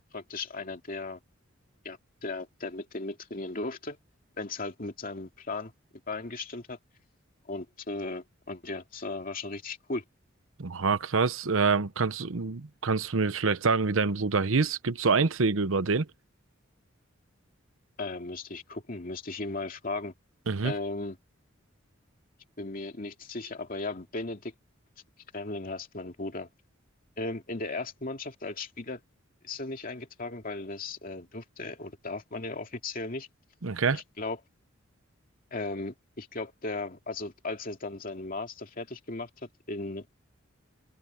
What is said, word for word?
praktisch einer der, ja, der, der mit dem mittrainieren durfte, wenn es halt mit seinem Plan übereingestimmt hat. Und, äh, und ja, das war war schon richtig cool. Aha, krass. Ähm, kannst, kannst du mir vielleicht sagen, wie dein Bruder hieß? Gibt's so Einträge über den? Äh, müsste ich gucken, müsste ich ihn mal fragen. Mhm. Ähm, ich bin mir nicht sicher, aber ja, Benedikt Kremling heißt mein Bruder. Ähm, in der ersten Mannschaft als Spieler ist er nicht eingetragen, weil das äh, durfte oder darf man ja offiziell nicht. Okay. Ich glaube, ähm, ich glaube, der, also als er dann seinen Master fertig gemacht hat in